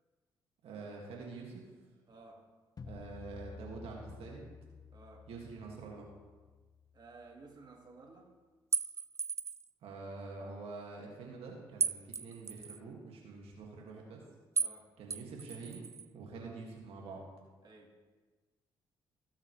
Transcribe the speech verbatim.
آه خالد يوسف. اه, آه داوود عبد السيد. اه يسري نصر الله. آه يسري نصر الله. آه هو الفيلم ده كان فيه اتنين بيخرجوه، مش مش مخرج واحد بس. اه كان يوسف شاهين وخالد يوسف مع بعض.